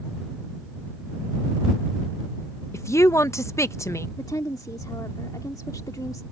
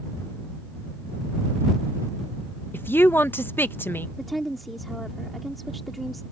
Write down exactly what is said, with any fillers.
If you want to speak to me... The tendencies, however, against which the dreams